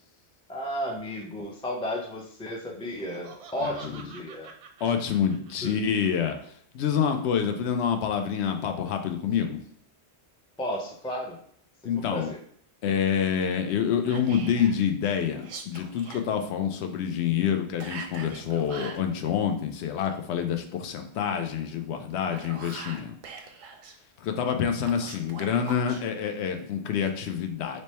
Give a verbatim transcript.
Ah, amigo, saudade de você, sabia? Ótimo dia. Ótimo dia. Diz uma coisa, podendo dar uma palavrinha papo rápido comigo? Posso, claro. Sempre um Então, prazer. é, eu, eu- eu mudei de ideia de tudo que eu estava falando sobre dinheiro que a gente conversou anteontem, sei lá, que eu falei das porcentagens de guardar, de investimento. Porque eu estava pensando assim, grana é, é- é com criatividade.